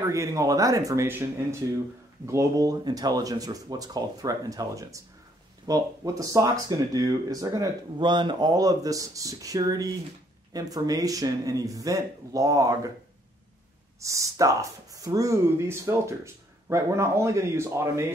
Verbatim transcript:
aggregating all of that information into global intelligence, or what's called threat intelligence. Well, what the S O C's going to do is they're going to run all of this security information and event log stuff through these filters, right? We're not only going to use automation